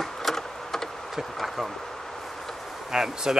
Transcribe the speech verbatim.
flip it back on. Um, so